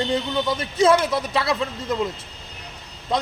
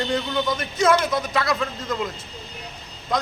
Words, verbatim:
এগুলো তাদের কি হবে? তাদের টাকা ফেরত দিতে বলেছে।